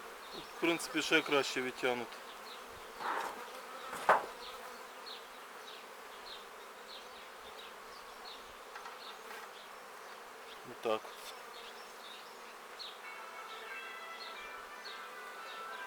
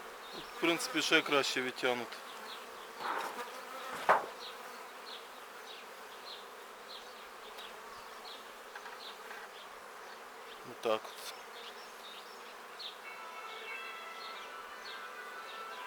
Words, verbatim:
В принципі, ще краще відтягнути. Так от.